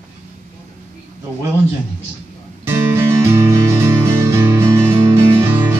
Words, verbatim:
The Waylon Jennings.